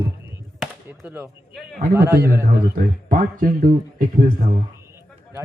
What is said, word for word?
आणि धाव देत आहे पाच चेंडू एकवीस धावा.